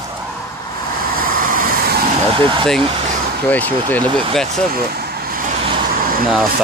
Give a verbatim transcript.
I did think Croatia was doing a bit better, but no.